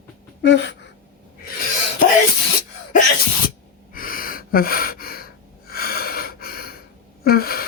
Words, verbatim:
Uh.